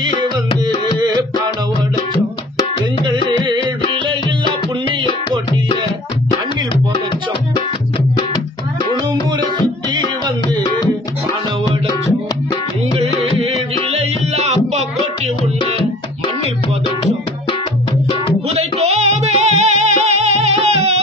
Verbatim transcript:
வந்து பணம் உடைச்சோம் எங்கள் விலையில்லா புண்ணிய கொட்டிய அண்ணில் புதைச்சோம் முழுமுறை சுத்தி வந்து பணம் உடைச்சோம் எங்கள் விலையில்லா அப்பா கொட்டி உள்ள மண்ணில் புதைச்சோம் புதைத்தோமே